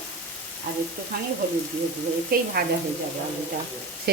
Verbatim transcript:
আর একটুখানি হলুদ দিয়ে দিলে এতেই ভাজা হয়ে যাবে আলুটা।